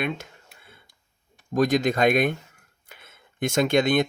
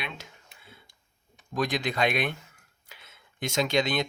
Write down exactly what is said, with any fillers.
वो जो दिखाई गई ये संख्या दी है